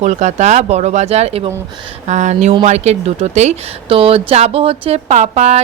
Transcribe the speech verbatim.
কলকাতা বড়বাজার এবং new market দুটোতেই। তো যাব হচ্ছে পাপা